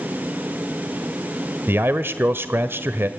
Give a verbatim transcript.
The Irish girl scratched her head